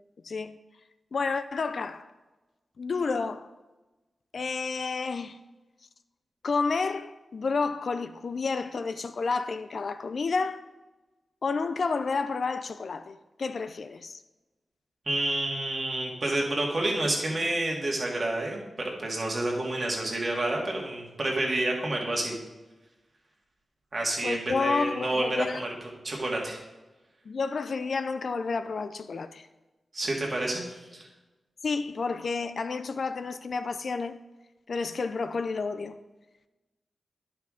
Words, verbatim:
Sí. Bueno, me toca. Duro. Eh, comer brócoli cubierto de chocolate en cada comida o nunca volver a probar el chocolate. ¿Qué prefieres? Mm, pues el brócoli no es que me desagrade, pero pues no sé, esa combinación sería rara, pero preferiría comerlo así. Así Pues en vez de yo, no volver a comer chocolate. yo preferiría nunca volver a probar el chocolate. ¿Sí te parece? Sí, porque a mí el chocolate no es que me apasione, pero es que el brócoli lo odio.